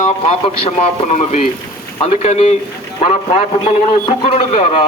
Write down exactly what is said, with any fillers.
పాప క్షమాపణ ఉన్నది. అందుకని మన పాపములను ఒప్పుకొనుట ద్వారా